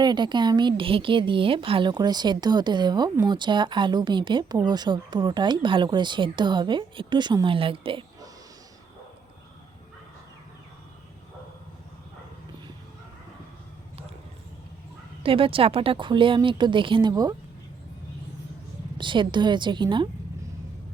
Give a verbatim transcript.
এটাকে আমি ঢেকে দিয়ে ভালো করে সেদ্ধ হতে দেব। মোচা আলু পেঁপে পুরো সব পুরোটাই ভালো করে সেদ্ধ হবে, একটু সময় লাগবে। তো এবার চাপাটা খুলে আমি একটু দেখে নেব সেদ্ধ হয়েছে কিনা।